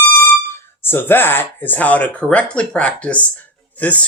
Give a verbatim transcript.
So that is how to correctly practice this